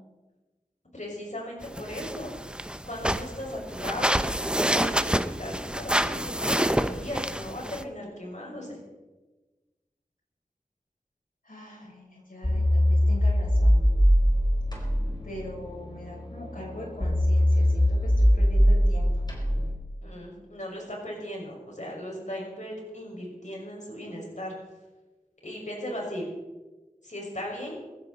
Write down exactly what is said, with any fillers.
Precisamente por eso, cuando tú estás saturado, y esto no va a terminar quemándose. Ay, ya, tal vez tenga razón, pero me da como cargo de conciencia, siento que estoy perdiendo el tiempo. Mm, no lo está perdiendo, o sea, lo está inver- invirtiendo en su bienestar. Y piénselo así, si está bien,